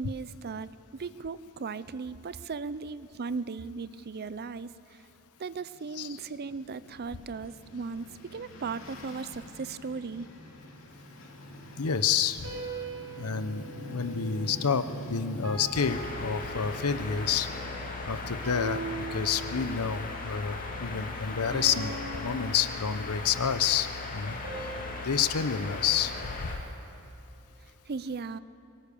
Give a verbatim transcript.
is that we grow quietly, but suddenly one day we realize that the same incident that hurt us once became a part of our success story. Yes, and when we stop being uh, scared of uh, failures after that, because we know uh, even embarrassing moments don't break us, you know, they strengthen us. Yeah,